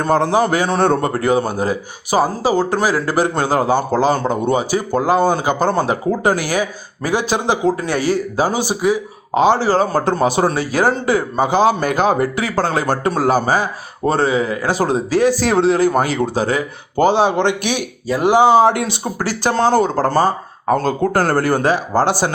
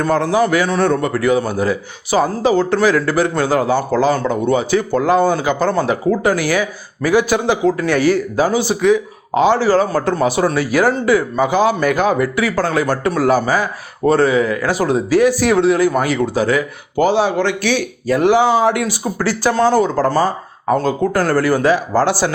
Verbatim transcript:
மாறன் தான் வேணும்னு ரொம்ப பிடிவாதமாக இருந்தார். ஸோ அந்த ஒற்றுமை ரெண்டு பேருக்கும் இருந்தால் தான் பொல்லாதவன் படம் உருவாச்சு. பொல்லாதவனுக்கு அப்புறம் அந்த கூட்டணியை மிகச்சிறந்த கூட்டணியாகி தனுஷுக்கு ஆடுகளம் மற்றும் அசுரன் இரண்டு மெகா மெகா வெற்றி படங்களை மட்டும் இல்லாமல் ஒரு என்ன சொல்கிறது தேசிய விருதுகளையும் வாங்கி கொடுத்தாரு. போதா குறைக்கு எல்லா ஆடியன்ஸுக்கும் பிடிச்சமான ஒரு படமாக அவங்க கூட்டணியில் வெளிவந்த வட சென்னை